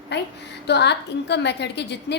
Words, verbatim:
Right. तो आप income method के जितने